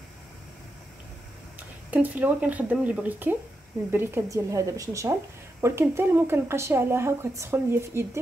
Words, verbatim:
كنت في الاول كنخدم البريكي البريكات ديال هذا باش نشعل، ولكن حتى ممكن نبقى شاعلاها وكتسخن ليا في يدي